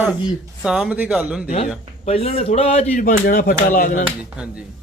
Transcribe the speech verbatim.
ਸਾਂਭ ਦੀ ਗੱਲ ਹੁੰਦੀ ਆ ਪਹਿਲਾਂ ਨੇ ਥੋੜਾ ਆ ਚੀਜ਼ ਬਣ ਜਾਣਾ ਫੱਟਾ ਲਾ ਦੇਣਾ ਹਾਂਜੀ ਹਾਂਜੀ